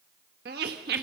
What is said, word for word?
(no speech)